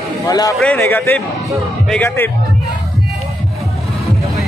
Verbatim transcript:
Wala pre, negative. Negative.